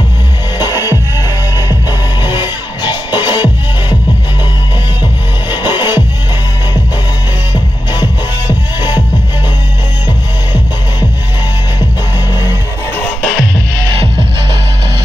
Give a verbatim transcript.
(no speech)